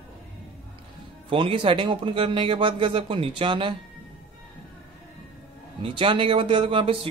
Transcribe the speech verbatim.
Phone की setting open करने के बाद गाइस आपको नीचे आना है। नीचे आने के बाद गाइस आपको यहाँ पे